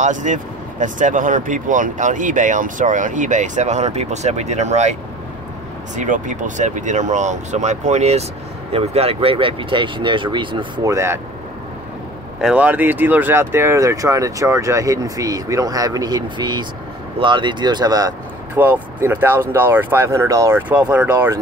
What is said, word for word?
Positive. That's seven hundred people on, on eBay. I'm sorry, on eBay. seven hundred people said we did them right. Zero people said we did them wrong. So my point is, you know, we've got a great reputation. There's a reason for that. And a lot of these dealers out there, they're trying to charge uh, hidden fees. We don't have any hidden fees. A lot of these dealers have a twelve, you know, thousand dollars, five hundred dollars, twelve hundred dollars.